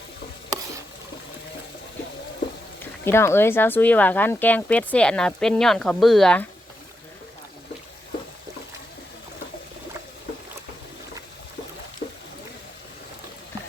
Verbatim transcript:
พี่น้องเอ้ยสาวซุยว่ากันแกงเป็ดเสียน่ะเป็นย้อนเขาเบื่อ